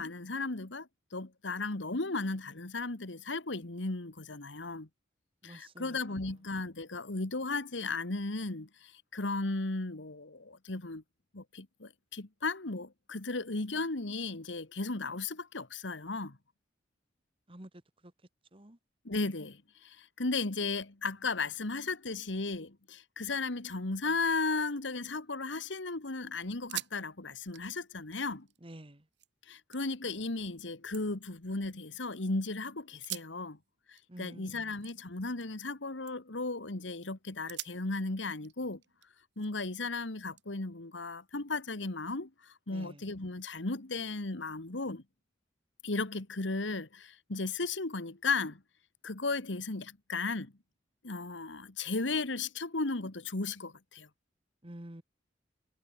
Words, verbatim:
많은 사람들과 너 나랑 너무 많은 다른 사람들이 살고 있는 거잖아요. 그러다 맞습니다. 보니까 내가 의도하지 않은 그런 뭐 어떻게 보면 뭐 비 뭐 비판 뭐 그들의 의견이 인제 계속 나올 수밖에 없어요. 아무래도 그렇겠죠. 네네. 근데 인제 아까 말씀하셨듯이 "그 사람이 정상적인 사고를 하시는 분은 아닌 것 같다."라고 말씀을 하셨잖아요. 네. 그러니까 이미 인제 그 부분에 대해서 인지를 하고 계세요. 그러니까 이 음. 사람이 정상적인 사고를 로 인제 이렇게 나를 대응하는 게 아니고 뭔가 이 사람이 갖고 있는 뭔가 편파적인 마음 뭐 네. 어떻게 보면 잘못된 마음으로 이렇게 글을 인제 쓰신 거니까 그거에 대해서는 약간 어 제외를 시켜 보는 것도 좋으실 것 같아요. 음.